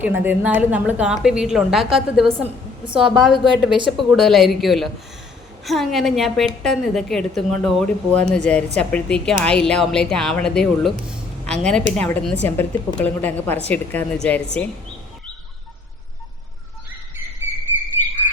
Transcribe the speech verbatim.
ണത്. എന്നാലും നമ്മൾ കാപ്പി വീട്ടിലുണ്ടാക്കാത്ത ദിവസം സ്വാഭാവികമായിട്ട് വിശപ്പ് കൂടുതലായിരിക്കുമല്ലോ. അങ്ങനെ ഞാൻ പെട്ടെന്ന് ഇതൊക്കെ എടുത്തും കൊണ്ട് ഓടിപ്പോകാമെന്ന് വിചാരിച്ചു. അപ്പോഴത്തേക്കും ആയില്ല, ഓംലേറ്റ് ആവണതേ ഉള്ളൂ. അങ്ങനെ പിന്നെ അവിടെ നിന്ന് ചെമ്പരത്തി പൂക്കളും കൂടെ അങ്ങ് പറിച്ചെടുക്കാമെന്ന് വിചാരിച്ചേ.